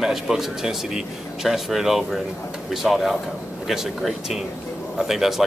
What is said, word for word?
Match Buck's intensity, transfer it over, and we saw the outcome against a great team. I think that's like